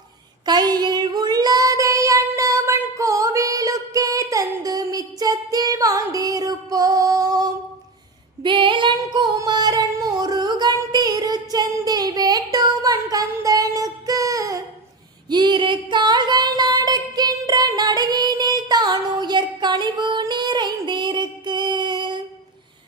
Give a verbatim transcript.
கையில் உள்ளதை அண்ணாமன் கோவிலுக்கே தந்து மிச்சத்தில் வாழ்ந்திருப்போம். வேலன் குமரன் முருகன் திருச்செந்தில் வேட்டுவன் கந்தனுக்கு இரு கால்கள் நடக்கின்ற நடையினில் தான் உயர் கனிவு நிறைந்திருக்கு.